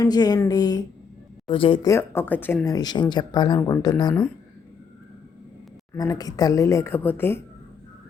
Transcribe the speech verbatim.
చేయండి. రోజైతే ఒక చిన్న విషయం చెప్పాలనుకుంటున్నాను. మనకి తల్లి లేకపోతే